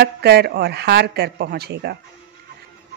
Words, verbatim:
थक कर और हार कर पहुँचेगा।